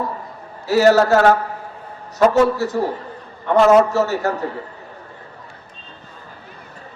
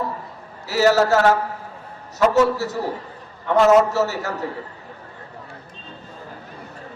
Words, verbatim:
এই এলাকার সকল কিছু আমার অর্জন এখান থেকে।